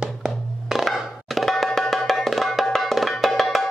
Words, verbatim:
(no speech)